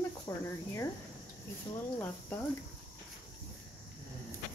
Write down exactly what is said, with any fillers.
In the corner here, he's a little love bug.